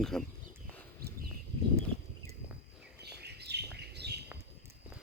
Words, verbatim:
ครับ